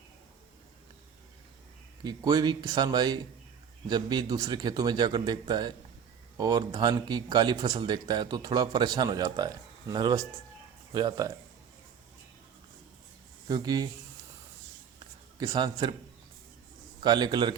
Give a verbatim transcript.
कि कोई भी किसान भाई जब भी दूसरे खेतों में जाकर देखता है और धान की काली फसल देखता है तो थोड़ा परेशान हो जाता है, नर्वस हो जाता है, क्योंकि किसान सिर्फ काले कलर